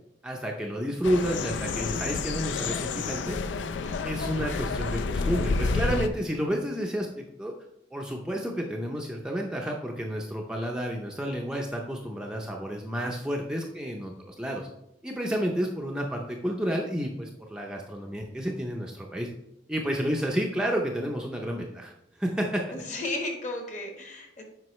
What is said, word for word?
Hasta que lo disfrutas, y hasta que dices: "Ay, es que no me sabe qué picante", es una cuestión de costumbre. Pues, claramente, si lo ves desde ese aspecto, por supuesto que tenemos cierta ventaja, porque nuestro paladar y nuestra lengua está acostumbrada a sabores más fuertes que en otros lados. Y precisamente es por una parte cultural y, pues, por la gastronomía que se tiene en nuestro país. Y, pues, si lo dices así, claro que tenemos una gran ventaja. Sí, como que, eh